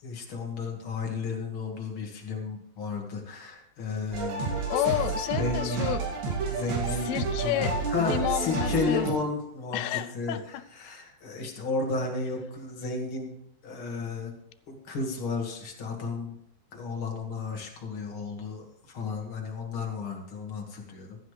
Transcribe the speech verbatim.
İşte onların ailelerinin olduğu bir film vardı. Ee, O şey mi şu zengin, zengin sirke ha, limon sirke meze? limon muhabbeti. Ee, İşte orada hani yok zengin e, kız var işte adam oğlan ona aşık oluyor oğlu falan hani onlar vardı onu hatırlıyorum.